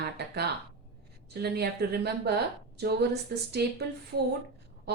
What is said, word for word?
Karnataka. Children, you have to remember, jowar is the staple food